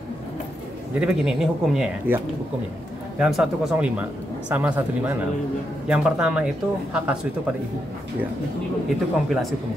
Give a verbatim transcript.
Jadi begini, ini hukumnya ya, ya. Hukumnya dalam seratus lima sama seratus lima puluh enam, yang pertama itu hak asuh itu pada ibu, ya. Itu kompilasi hukumnya.